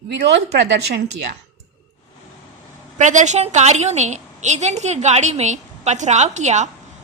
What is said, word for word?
विरोध प्रदर्शन किया। प्रदर्शनकारियों ने एजेंट की गाड़ी में पथराव किया